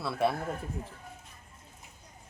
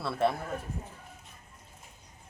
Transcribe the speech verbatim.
మన ఫ్యామిలీ వచ్చి